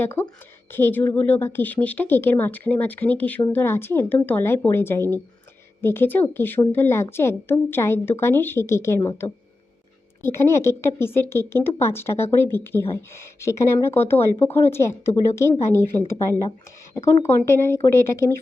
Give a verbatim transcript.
দেখো খেজুরগুলো বা কিশমিশটা কেকের মাঝখানে মাঝখানে কি সুন্দর আছে, একদম তলায় পড়ে যায়নি। দেখেছো কি সুন্দর লাগছে, একদম চায়ের দোকানের সেই কেকের মতো। এখানে এক একটা পিসের কেক কিন্তু পাঁচ টাকা করে বিক্রি হয়, সেখানে আমরা কত অল্প খরচে এতগুলো কেক বানিয়ে ফেলতে পারলাম। এখন কন্টেনারে করে এটাকে আমি